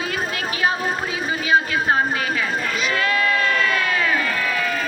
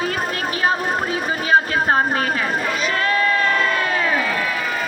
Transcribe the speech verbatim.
इसने किया वो पूरी दुनिया के सामने है।